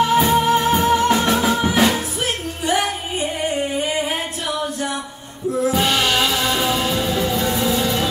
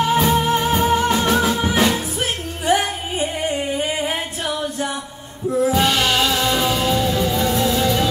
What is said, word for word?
(no speech)